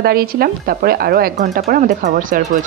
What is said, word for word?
দাঁড়িয়েছিলাম। তারপরে আরও এক ঘন্টা পরে আমাদের খাবার সার্ভ হয়েছে।